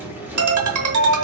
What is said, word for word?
(no speech)